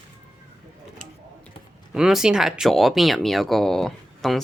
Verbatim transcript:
咁先睇下左邊入面有個東